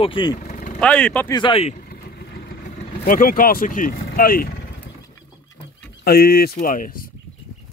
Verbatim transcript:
Um pouquinho. Aí, pra pisar aí. Coloquei um calço aqui. Aí. Aí, isso lá, isso.